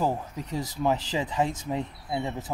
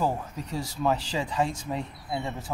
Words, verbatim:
because my shed hates me, and every time